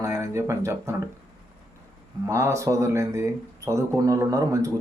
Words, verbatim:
అని చెప్పి ఆయన చెప్తున్నాడు. మాల సోదరులు ఏంది, చదువుకున్న వాళ్ళు ఉన్నారు, మంచి